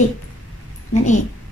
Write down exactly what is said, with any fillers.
นั่นเอง